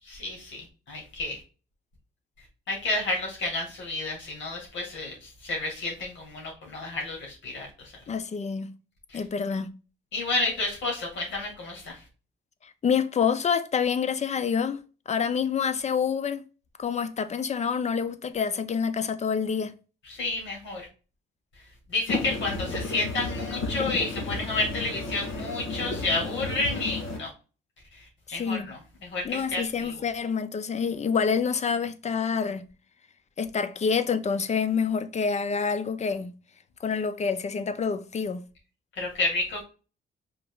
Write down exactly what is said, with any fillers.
Sí, sí, hay que, hay que dejarlos que hagan su vida, si no después se, se resienten con uno por no dejarlos respirar, tú sabes. Así es, es verdad. Y bueno, ¿y tu esposo? Cuéntame cómo está. Mi esposo está bien, gracias a Dios. Ahora mismo hace Uber. Como está pensionado, no le gusta quedarse aquí en la casa todo el día. Sí, mejor. Dicen que cuando se sientan mucho y se ponen a ver televisión mucho, se aburren y no, mejor Sí. no, mejor que No, esté así se activo. enferma. Entonces, igual él no sabe estar, estar quieto. Entonces, es mejor que haga algo que con lo que él se sienta productivo. Pero qué rico